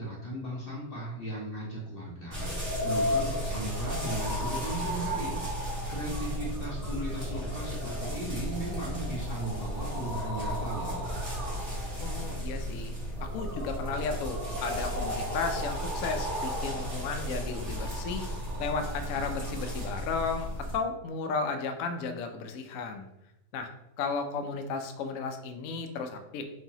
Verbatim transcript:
Gerakan bank sampah yang ngajak warga melakukan sampah di kehidupan sehari-hari. Kreativitas komunitas lokal seperti ini memang bisa membawa perubahan nyata loh. Oh iya sih, aku juga pernah lihat tuh ada komunitas yang sukses bikin lingkungan jadi lebih bersih lewat acara bersih-bersih bareng atau mural ajakan jaga kebersihan. Nah, kalau komunitas-komunitas ini terus aktif,